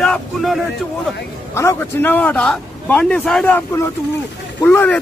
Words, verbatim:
ఆపుకున్నా అన్న ఒక చిన్న మాట బండి సైడ్ ఆపుకున్న పుల్ల